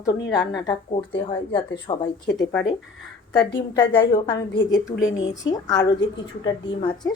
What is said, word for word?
মতনই রান্নাটা করতে হয় যাতে সবাই খেতে পারে। তা ডিমটা যাই হোক আমি ভেজে তুলে নিয়েছি, আরও যে কিছুটা ডিম আছে